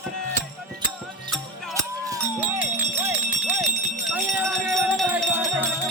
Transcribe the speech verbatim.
Hey, hey, hey.